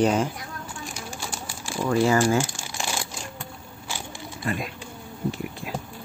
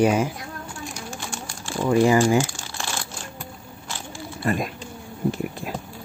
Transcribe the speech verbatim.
ya. और यहाँ में अरे गिर गया।